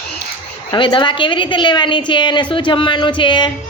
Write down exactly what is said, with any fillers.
હવે દવા કેવી રીતે લેવાની છે અને શું જમવાનું છે?